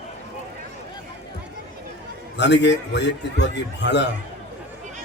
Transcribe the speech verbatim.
ನನಗೆ ವೈಯಕ್ತಿಕವಾಗಿ ಬಹಳ